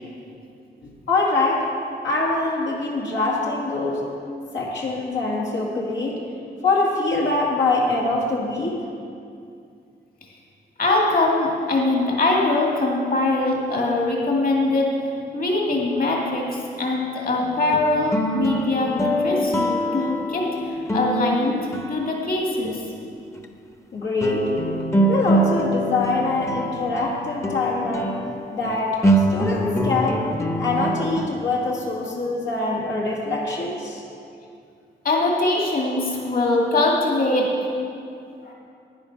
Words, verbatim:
All right, I will begin drafting those sections and circulate for a feedback by end of the week. I'll come, I mean, I will compile a recommended reading matrix and a parallel media literacy toolkit aligned to the cases. Great. We'll also design an interactive timeline that students can annotate with the sources and uh, reflections. Annotations will cultivate